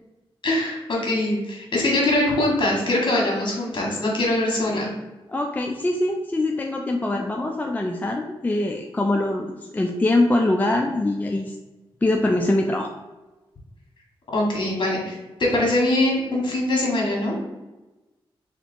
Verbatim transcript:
Ok, es que yo quiero ir juntas, quiero que vayamos juntas, no quiero ir sola. Okey, sí, sí, sí, sí, tengo tiempo. A ver, vamos a organizar, eh, como los el tiempo, el lugar, y ahí s pido permiso en mi trabajo. Ok, vale. ¿Te parece bien un fin de semana, no?